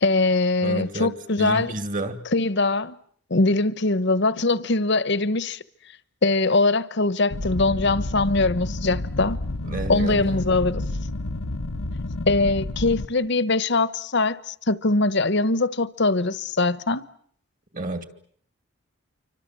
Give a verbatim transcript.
Eee, Evet, çok evet. Dilim güzel pizza. kıyıda dilim pizza. Zaten o pizza erimiş eee, olarak kalacaktır. Donacağını sanmıyorum o sıcakta. Ne Onu da yani? yanımıza alırız. Eee, keyifli bir beş altı saat takılmaca. Yanımıza top da alırız zaten. Evet.